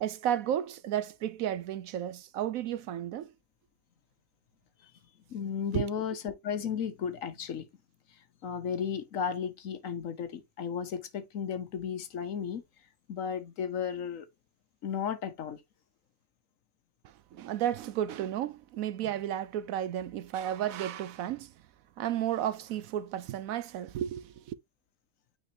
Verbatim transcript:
Escargots, that's pretty adventurous. How did you find them? Mm, they were surprisingly good actually. Uh, very garlicky and buttery. I was expecting them to be slimy, but they were not at all. Uh, That's good to know. Maybe I will have to try them if I ever get to France. I'm more of seafood person myself.